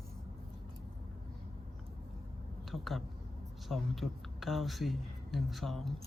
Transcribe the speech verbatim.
เท่ากับ สองจุดเก้าสี่หนึ่งสอง